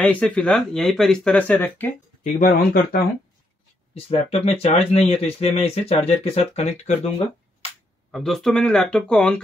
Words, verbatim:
मैं इसे फिलहाल यहीं पर इस तरह से रख के एक बार ऑन करता हूँ। इस लैपटॉप में चार्ज नहीं है तो इसलिए मैं इसे चार्जर के साथ कनेक्ट कर दूंगा। अब दोस्तों मैंने लैपटॉप को ऑन